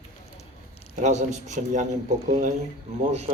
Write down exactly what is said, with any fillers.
razem z przemijaniem pokoleń może